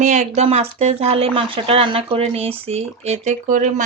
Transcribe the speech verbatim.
আমি একদম আস্তে ঝালে মাংসটা রান্না করে নিয়েছি, এতে করে